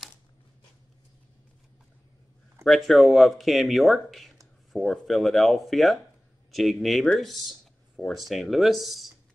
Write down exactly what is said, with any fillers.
Retro of Cam York for Philadelphia. Jake Neighbors for Saint Louis.